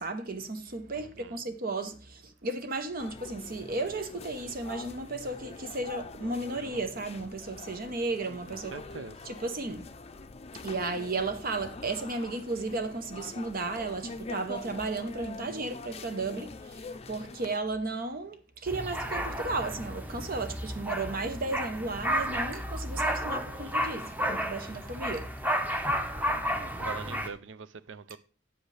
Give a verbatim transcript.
sabe? Que eles são super preconceituosos. E eu fico imaginando, tipo assim, se eu já escutei isso, eu imagino uma pessoa que, que seja uma minoria, sabe? Uma pessoa que seja negra, uma pessoa que, tipo assim... E aí ela fala, essa minha amiga, inclusive, ela conseguiu se mudar, ela, tipo, tava trabalhando pra juntar dinheiro pra ir pra Dublin, porque ela não queria mais ficar em Portugal, assim, cansou, ela, tipo, morou mais de dez anos lá, mas não conseguiu se acostumar por conta disso, por conta da xenofobia. Falando em Dublin, você perguntou